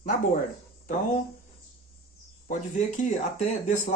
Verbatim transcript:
na borda. Então, pode ver que até desse lado